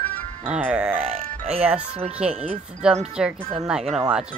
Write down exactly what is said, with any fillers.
Alright, I guess we can't use the dumpster because I'm not going to watch it.